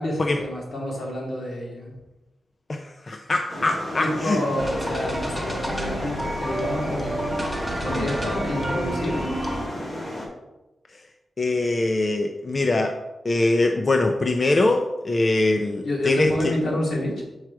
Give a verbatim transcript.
ese Porque tema, estamos hablando de ella. Tipo, o sea, no sé, el hombre directamente improducible. Eh, mira, eh, bueno, primero eh, Yo, yo te tienes puedo invitar que... a un ceviche.